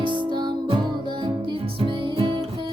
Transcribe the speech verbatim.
(no speech)